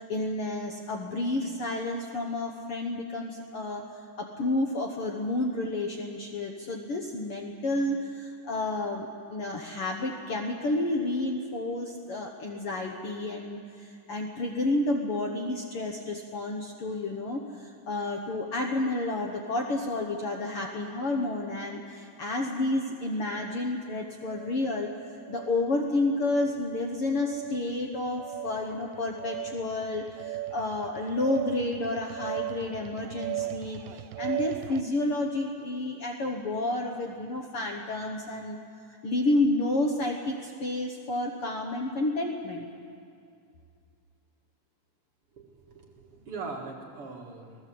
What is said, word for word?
illness, a brief silence from a friend becomes a, a proof of a ruined relationship. So this mental uh, you know, habit chemically reinforce the anxiety and and triggering the body stress response to you know uh, to adrenal or the cortisol, which are the happy hormone. And as these imagined threats were real, the overthinkers lives in a state of uh, you know perpetual uh, low grade or a high grade emergency, and they're physiologically at a war with you know phantoms and leaving no psychic space for calm and contentment. Yeah, like uh,